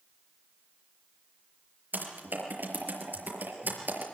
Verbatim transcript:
(no speech)